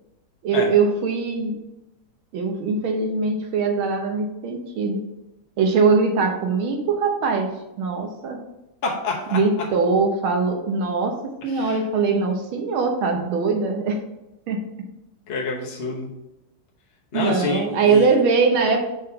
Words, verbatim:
Eu, É, eu fui, eu infelizmente fui azarada nesse sentido. Ele chegou a gritar comigo, rapaz. Nossa, gritou, falou, nossa senhora. Eu falei, não, senhor, tá doida? cara, que absurdo. Não, assim, Não. Aí eu e levei na época.